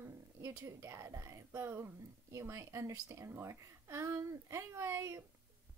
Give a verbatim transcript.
you too, Dad, I, though you might understand more. Um, anyway,